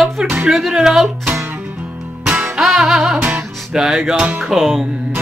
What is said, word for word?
För kryddor är allt. Ah, Steigan kom.